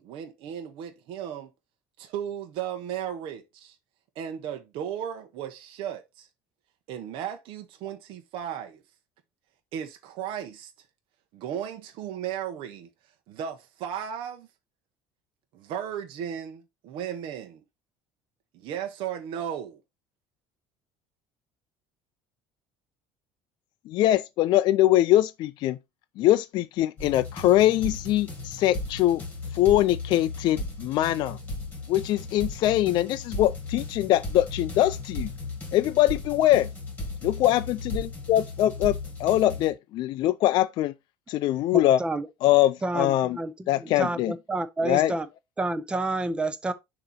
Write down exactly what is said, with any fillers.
went in with him to the marriage, and the door was shut. In Matthew twenty-five, is Christ going to marry the five virgin women? Yes or no? Yes, but not in the way you're speaking. You're speaking in a crazy sexual fornicated manner, which is insane. And this is what teaching that doctrine does to you. Everybody beware. Look what happened to the uh, uh, uh, hold up there. Look what happened to the ruler time, of time, um time, that camp time, there. Time, right? time, time, time. That's time.